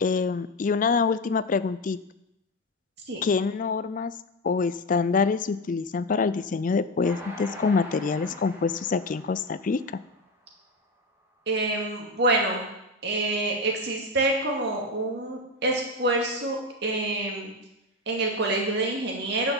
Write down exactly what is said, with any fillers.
Em, y una última preguntita. Sí. ¿Qué normas o estándares se utilizan para el diseño de puentes con materiales compuestos aquí en Costa Rica? Em, bueno, eh, existe como un esfuerzo em, en el Colegio de Ingenieros